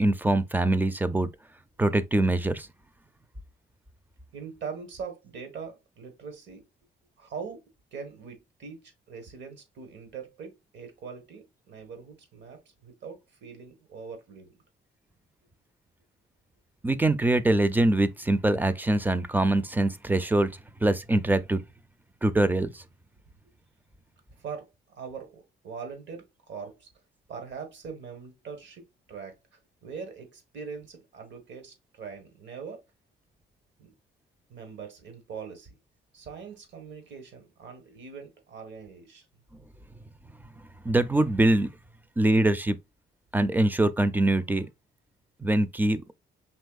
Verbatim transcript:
inform families about protective measures? In terms of data literacy, how can we teach residents to interpret air quality neighborhoods maps without feeling overwhelmed? We can create a legend with simple actions and common sense thresholds plus interactive tutorials. For our volunteer corps, perhaps a mentorship track where experienced advocates train never members in policy, science communication, and event organization. That would build leadership and ensure continuity when key